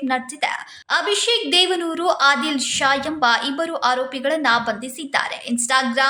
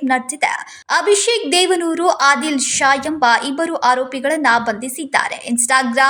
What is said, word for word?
ನಡೆಸಿದ ಅಭಿಷೇಕ್ ದೇವನೂರು, ಆದಿಲ್ ಶಾ ಎಂಬ ಇಬ್ಬರು ಆರೋಪಿಗಳನ್ನ ಬಂಧಿಸಿದ್ದಾರೆ. ಇನ್ಸ್ಟಾಗ್ರಾಂ